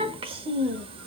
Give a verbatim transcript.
P.